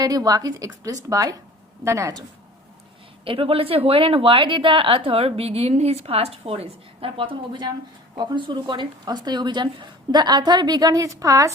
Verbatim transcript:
work is expressed by the narrator. এরপর বলেছে when and why did the author begin his first forays? তার প্রথম অভিযান কখন শুরু করে? অস্থায়ী অভিযান. The author began his first